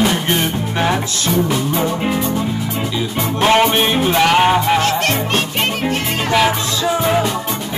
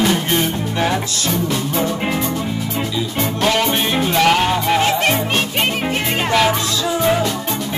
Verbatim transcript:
get natural in the morning light. Natural.